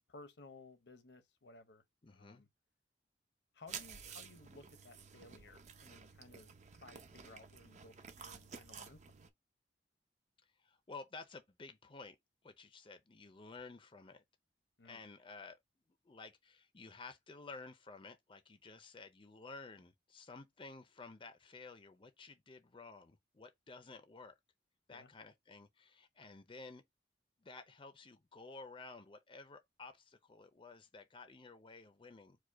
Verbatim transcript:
personal, business, whatever. Mm-hmm. Um, how do you how do you look at that failure and kind of try to figure out where you go from there and kind of learn from it? Well, that's a big point, what you said. You learn from it. Mm. And uh, like you have to learn from it. Like you just said, you learn something from that failure, what you did wrong, what doesn't work, that yeah. kind of thing. And then that helps you go around whatever obstacle it was that got in your way of winning.